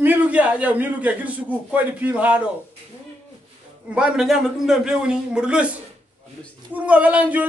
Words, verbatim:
milugia ya milugia girsuku ko di pim haado mbami na nyam dum dum bewni mo losi pour mo welanjo